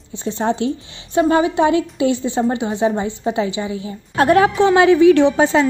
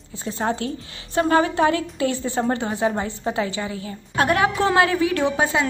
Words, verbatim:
इसके साथ ही संभावित तारीख तेईस दिसंबर दो हज़ार बाईस बताई जा रही है। अगर आपको हमारी वीडियो पसंद